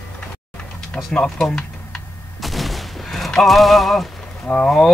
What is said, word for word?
That's not a pump. Ah! Oh!